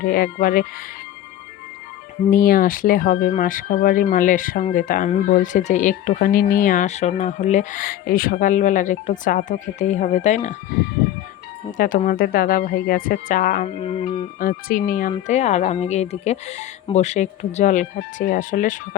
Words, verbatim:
একবারে নিয়ে আসলে হবে মাসকাবারি মালের সঙ্গে। তা আমি বলছি যে একটুখানি নিয়ে আসো, না হলে এই সকালবেলার একটু চা তো খেতেই হবে, তাই না? তা তোমাদের দাদা ভাই গেছে চা চিনি আনতে, আর আমি এইদিকে বসে একটু জল খাচ্ছি। আসলে সকাল